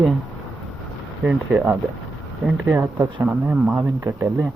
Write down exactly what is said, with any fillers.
Entry ಆದೆ. Entry ಆದ ತಕ್ಷಣವೇ ಮಾವಿನ ಕಟ್ಟೆಯಲ್ಲಿ